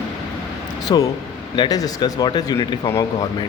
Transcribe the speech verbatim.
So let us discuss what is unitary form of government.